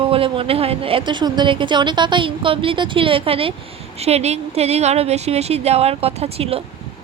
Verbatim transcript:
বলে মনে হয় না, এত সুন্দর এঁকেছে। অনেক আঁকা ইনকমপ্লিটও ছিল এখানে, শেডিং টেডিং আরও বেশি বেশি দেওয়ার কথা ছিল।